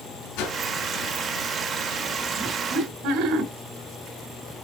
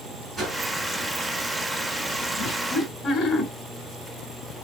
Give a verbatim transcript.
(no speech)